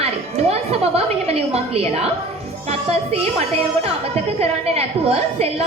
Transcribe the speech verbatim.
හරි. නුවන් සමබා මෙහෙම ලියුමක් ලියලා. ඊට පස්සේ මට එනකොට අමතක කරන්නේ නැතුව සෙල්ලම්